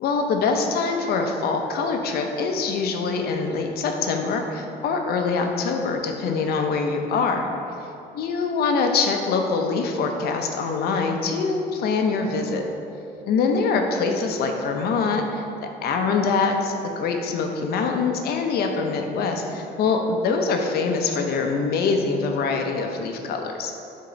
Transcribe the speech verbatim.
Well, the best time for a fall color trip is usually in late September or early October, depending on where you are. You want to check local leaf forecasts online to plan your visit. And then there are places like Vermont, the Adirondacks, the Great Smoky Mountains, and the Upper Midwest. Well, those are famous for their amazing variety of leaf colors.